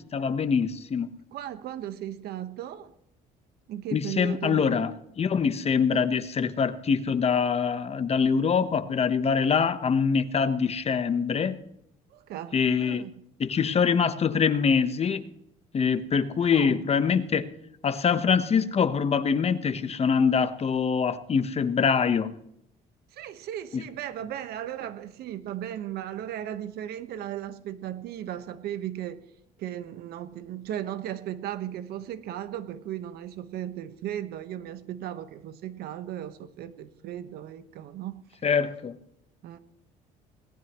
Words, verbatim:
stava benissimo. Qua, quando sei stato? In che Mi sem- periodo? allora, io mi sembra di essere partito da- dall'Europa per arrivare là a metà dicembre Urca. Ah, e, e ci sono rimasto tre mesi, eh, per cui oh, probabilmente a San Francisco probabilmente ci sono andato a- in febbraio. sì, sì, sì, beh, va bene, allora beh, sì, va bene, ma allora era differente la- l'aspettativa, sapevi che, che non ti, cioè non ti aspettavi che fosse caldo, per cui non hai sofferto il freddo. Io mi aspettavo che fosse caldo e ho sofferto il freddo, ecco, no? Certo. Eh.